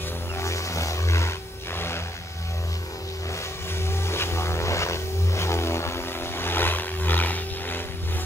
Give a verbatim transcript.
(no speech)